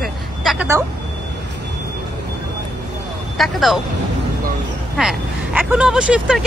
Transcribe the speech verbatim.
টাকা দাও, টাকা দাও। হ্যাঁ, এখনো অবশ্যই ইফতার